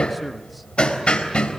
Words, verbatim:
servants.